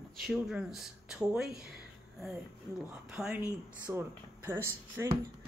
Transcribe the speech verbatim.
children's toy, a little pony sort of purse thing.